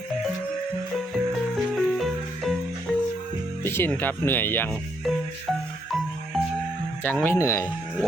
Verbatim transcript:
พี่ชินครับเหนื่อยยังยังไม่เหนื่อย